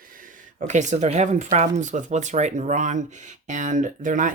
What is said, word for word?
Okay, so they're having problems with what's right and wrong, and they're not